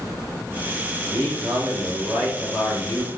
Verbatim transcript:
We come in the light of our youth.